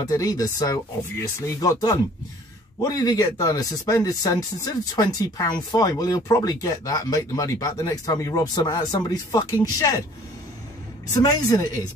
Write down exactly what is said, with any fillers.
did either, so obviously he got done. What did he get done? A suspended sentence instead of twenty pound fine. Well, he'll probably get that and make the money back the next time he robs something out of somebody's fucking shed. It's amazing, it is.